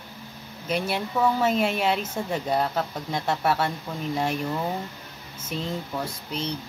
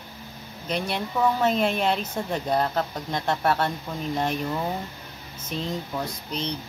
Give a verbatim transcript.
Ganyan po ang mangyayari sa daga kapag natapakan po nila yung zinc phosphate.